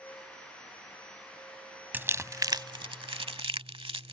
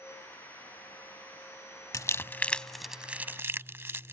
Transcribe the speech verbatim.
(no speech)